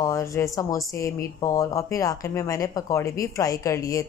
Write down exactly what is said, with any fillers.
और समोसे, meet ball और फिर आखिर में मैंने पकौड़े भी फ्राई कर लिए